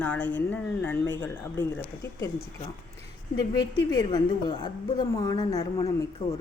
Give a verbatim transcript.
நாளை என்னென்ன நன்மைகள் அப்படிங்கிறத பற்றி தெரிஞ்சுக்கலாம். இந்த வெட்டி வேர் வந்து ஒரு அற்புதமான நறுமணம் மிக்க ஒரு